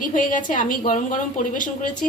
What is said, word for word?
হয়ে গেছে, আমি গরম গরম পরিবেশন করেছি।